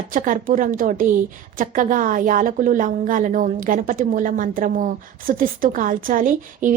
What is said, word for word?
పచ్చ కర్పూరంతో చక్కగా యాలకులు లవంగాలను గణపతి మూల మంత్రము స్తుతిస్తూ కాల్చాలి. ఈ